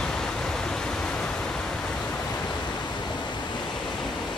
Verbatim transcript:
(no speech)